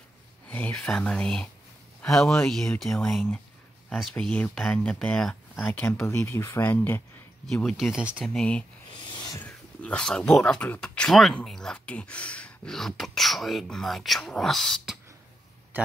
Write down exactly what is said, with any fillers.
Hey family, how are you doing? As for you, Panda Bear, I can't believe you, friend. You would do this to me. Yes, I would after you betrayed me, Lefty. You betrayed my trust.